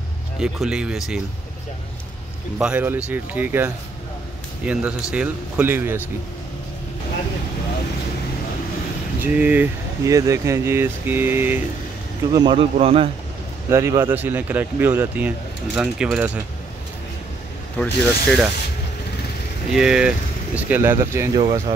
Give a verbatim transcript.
ये खुली हुई है सील, बाहर वाली सील ठीक है, ये अंदर से सील खुली हुई है इसकी जी। ये देखें जी इसकी, क्योंकि मॉडल पुराना है ज़ाहिर बात है सीलें क्रैक भी हो जाती हैं जंग की वजह से, थोड़ी सी रस्टेड है। ये इसके लेदर चेंज होगा सारा।